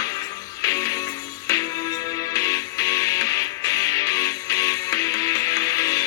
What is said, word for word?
(no speech)